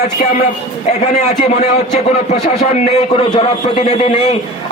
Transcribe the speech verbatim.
আজকে আমরা এখানে আছি, মনে হচ্ছে কোনো প্রশাসন নেই, কোনো জনপ্রতিনিধি নেই।